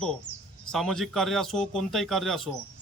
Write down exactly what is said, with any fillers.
सामाजिक कार्य असो कोणतंही कार्य असो